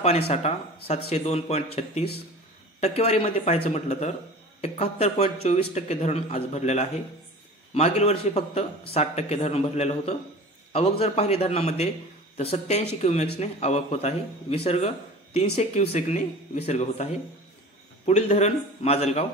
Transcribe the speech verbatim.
पाणीसाठा सातशे दोन पॉईंट छत्तीस. टक्केवारीमध्ये पाहायचं म्हटलं तर एकाहत्तर पॉईंट चोवीस टक्के धरण आज भरलेलं आहे. मागील वर्षी फक्त साठ टक्के धरण भरलेलं होतं. आवक जर पाहिली धरणामध्ये तर सत्याऐंशी क्युमेक्सने आवक होत आहे. विसर्ग तीनशे क्युसेकने विसर्ग होत आहे. पुढील धरण माजलगाव.